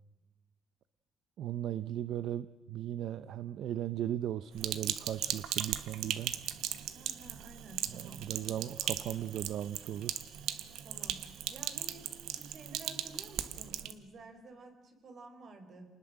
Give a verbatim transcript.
Onunla ilgili böyle bir yine hem eğlenceli de olsun böyle bir karşılıklı bir konuyla. Aynen, tamam. Biraz zaman kafamız da dağılmış olur. Tamam. Ya hani şeyleri hatırlıyor musun? O Zerzevatçı falan vardı.